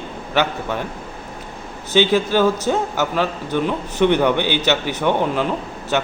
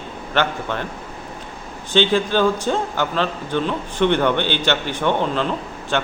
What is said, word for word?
রাখতে পারেন, সেই ক্ষেত্রে হচ্ছে আপনার জন্য সুবিধা হবে এই চাকরি সহ অন্যান্য